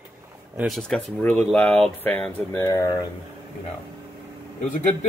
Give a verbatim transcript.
And it's just got some really loud fans in there, and you know, it was a good